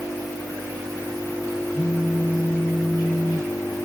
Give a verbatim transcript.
(no speech)